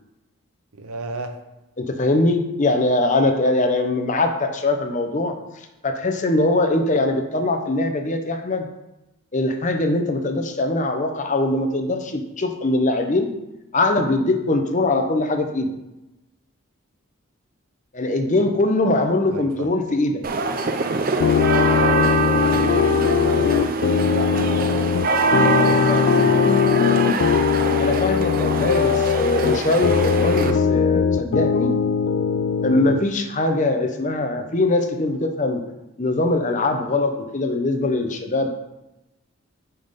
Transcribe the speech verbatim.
ياه! انت فاهمني؟ يعني انا يعني معتق شويه في الموضوع، فتحس ان هو انت يعني بتطلع في اللعبه ديت يا احمد الحاجه اللي انت ما تقدرش تعملها على الواقع، او اللي ما تقدرش تشوفها من اللاعبين. عقلك بيديك كنترول على كل حاجه في ايدك. يعني الجيم كله معمول له أيوه كنترول في ايدك. انا فاهمك يا فارس، شايف كويس. صدقني مفيش حاجه اسمها، في ناس كتير بتفهم نظام الالعاب غلط وكده بالنسبه للشباب.